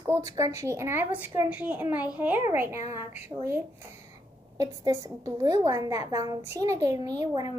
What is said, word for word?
gold scrunchie, and I have a scrunchie in my hair right now, actually. It's this blue one that Valentina gave me, one of